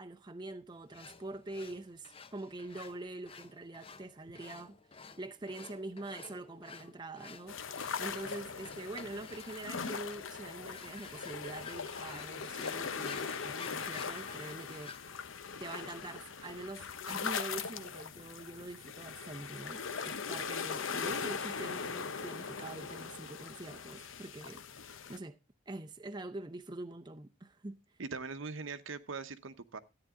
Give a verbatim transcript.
alojamiento o transporte y eso es como que el doble de lo que en realidad te saldría la experiencia misma de solo comprar la entrada, ¿no? Entonces, este, bueno, ¿no? Pero en general yo si no tienes la posibilidad de viajar, créeme que te va a encantar, al menos a mí me gusta, yo, yo lo disfruto bastante, ¿no? Aparte de los conciertos, porque, no sé, es, es algo que disfruto un montón. Y también es muy genial que puedas ir con tu papá.